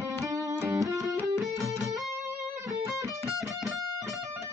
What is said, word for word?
(no speech)